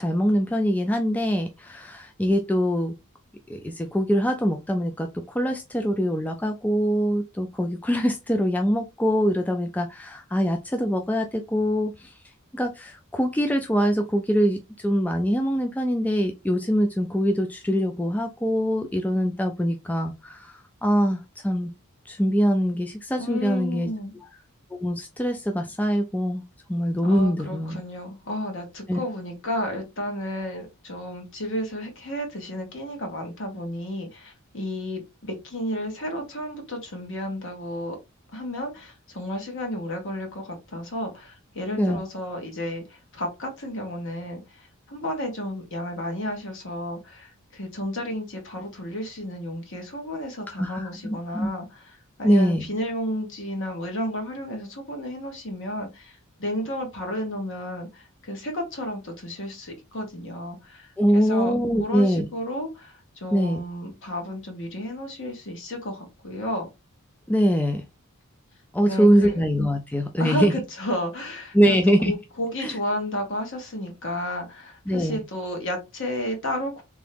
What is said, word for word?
잘 먹는 편이긴 한데 이게 또 이제 고기를 하도 먹다 보니까 또 콜레스테롤이 올라가고 또 거기 콜레스테롤 약 먹고 이러다 보니까 아 야채도 먹어야 되고 그러니까 고기를 좋아해서 고기를 좀 많이 해 먹는 편인데 요즘은 좀 고기도 줄이려고 하고 이러다 보니까 아 참 준비하는 게 식사 준비하는 게 음. 너무 스트레스가 쌓이고 정말 너무 아 힘들어요. 그렇군요. 아 내가 네. 듣고 보니까 일단은 좀 집에서 해 해 드시는 끼니가 많다 보니 이 매 끼니를 새로 처음부터 준비한다고 하면 정말 시간이 오래 걸릴 것 같아서 예를 네. 들어서 이제 밥 같은 경우는 한 번에 좀 양을 많이 하셔서 그 전자레인지에 바로 돌릴 수 있는 용기에 소분해서 담아 놓으시거나 아니면 네. 비닐봉지나 뭐 이런 걸 활용해서 소분을 해 놓으시면 냉동을 바로 해 놓으면 그 새 것처럼 또 드실 수 있거든요. 그래서 오 고런 네. 식으로 네. 좀 밥은 좀 미리 해 놓으실 수 있을 것 같고요. 네. 어 네 좋은 그 생각인 것 같아요. 아 네. 그쵸. 그리고 또 네. 고 고기 좋아한다고 하셨으니까 사실 네. 또 야채 따로